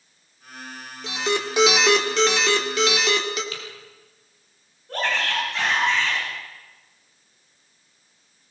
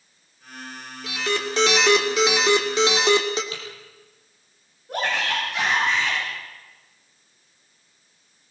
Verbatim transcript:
What are you doing?